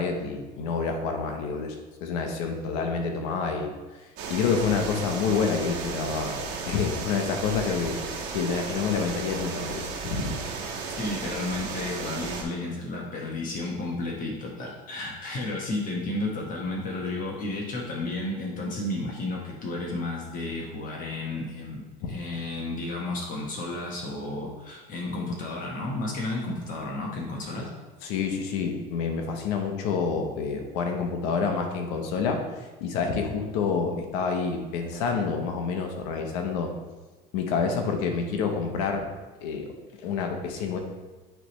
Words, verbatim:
y, y no volver a jugar más League of Legends. Es una decisión totalmente tomada y, y creo que fue una cosa muy buena que hice. Una de esas cosas que, que no me lamentaría mucho. Sí, literalmente para League of Legends es la perdición completa y total. Pero sí, te entiendo totalmente, Rodrigo. Y de hecho también, entonces me imagino que tú eres más de jugar en, en, en digamos, consolas o en computadora, ¿no? Más que nada en computadora, ¿no? Que en consolas. Sí, sí, sí. Me, me fascina mucho eh, jugar en computadora más que en consola. Y sabes que justo estaba ahí pensando, más o menos organizando mi cabeza porque me quiero comprar eh, una P C nueva.